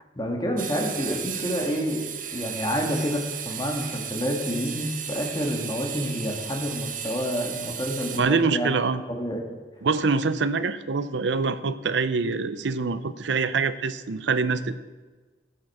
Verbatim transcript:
بعد كده مش عارف بيبقى في كده ايه، يعني عادة كده في صناع المسلسلات بيجي في آخر المواسم بينحدر مستوى المسلسل ما دي بشكل المشكلة، يعني مش اه. طبيعي. بص المسلسل نجح خلاص بقى، يلا نحط أي سيزون ونحط فيه أي حاجة بحيث نخلي الناس